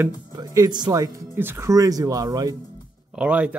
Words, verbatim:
And it's like, it's crazy loud, right? All right.